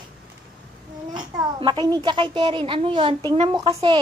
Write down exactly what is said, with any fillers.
Ano to? Makinig ka kay Terin. Ano yun? Tingnan mo kasi.